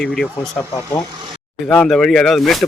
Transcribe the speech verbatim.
Video ஃபோர்ஸாக பார்ப்போம். இதுதான் அந்த வழி, அதாவது மேட்டு